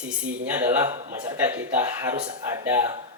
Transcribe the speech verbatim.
sisinya adalah masyarakat kita harus ada